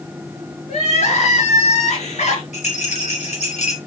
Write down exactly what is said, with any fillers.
(no speech)